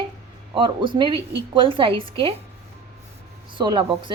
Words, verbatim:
और उसमें भी इक्वल साइज़ के सोलह बॉक्सेस